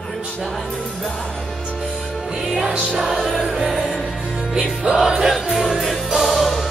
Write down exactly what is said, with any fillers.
We're shining bright. We are shuddering before the beautiful